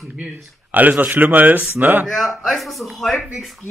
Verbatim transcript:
Mir ist. Alles, was schlimmer ist, ne? Ja, alles, was so halbwegs geht.